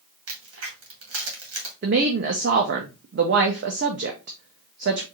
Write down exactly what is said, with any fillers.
The maiden a sovereign, the wife a subject. Such